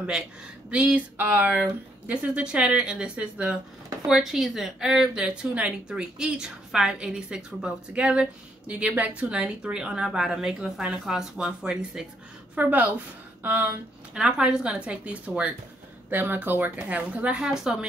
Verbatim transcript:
back. These are, this is the cheddar and this is the four cheese and herb. They're two ninety-three each, five eighty-six for both together. You get back two ninety-three on our bottom, making the final cost one forty-six for both. Um, and I'm probably just gonna take these to work. That my coworker have them because I have so many.